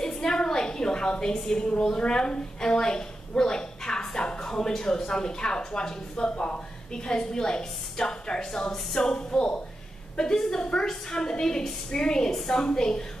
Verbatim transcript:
It's never like, you know, how Thanksgiving rolls around and like we're like passed out comatose on the couch watching football because we like stuffed ourselves so full. But this is the first time that they've experienced something